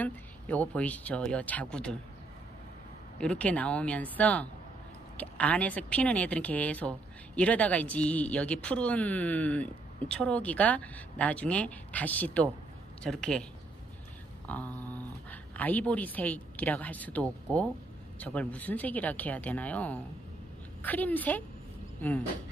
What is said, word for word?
요거 보이시죠? 요 자구들 이렇게 나오면서 안에서 피는 애들은 계속 이러다가 이제 여기 푸른 초록이가 나중에 다시 또 저렇게 어, 아이보리색이라고 할 수도 없고 저걸 무슨 색이라고 해야 되나요? 크림색? 음.